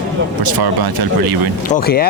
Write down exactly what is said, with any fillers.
Bres far ban fel per librin. Okay,